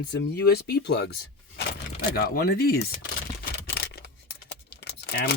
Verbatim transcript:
some U S B plugs. I got one of these. It's